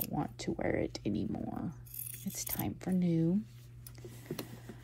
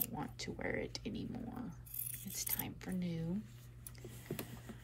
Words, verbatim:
want to wear it anymore. It's time for new.